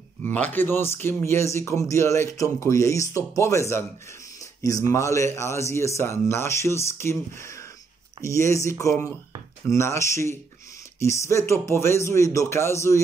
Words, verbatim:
makedonskim jezikom, dijalektom koji je isto povezan iz Male Azije sa našilskim jezikom naši i sve to povezuje i dokazuje